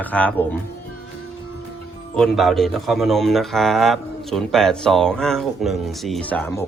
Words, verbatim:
นะครับผมอ้นบ่าวเดชนครพนมนะครับศูนย์แปดสอง ห้าหกหนึ่ง สี่สามหก